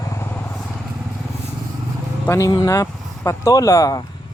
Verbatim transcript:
Tanim na patola.